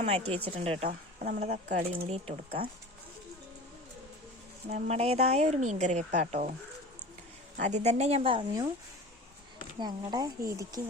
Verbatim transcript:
മാറ്റി വെച്ചിട്ടുണ്ട് കേട്ടോ. അപ്പോൾ നമ്മൾ തക്കാളിയും കൂടി ഇട്ട് കൊടുക്കാം. നമ്മുടേതായ ഒരു മീൻകറി വെപ്പാട്ടോ. ആദ്യം തന്നെ ഞാൻ പറഞ്ഞു ഞങ്ങളുടെ രീതിക്ക്